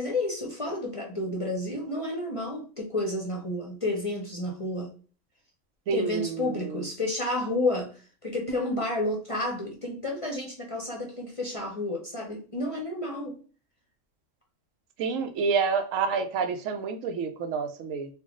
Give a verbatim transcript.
é isso, fora do, do, do Brasil, não é normal ter coisas na rua, ter eventos na rua, ter eventos públicos, fechar a rua, porque tem um bar lotado e tem tanta gente na calçada que tem que fechar a rua, sabe? Não é normal. Sim, e é... Ai, cara, isso é muito rico nosso meio.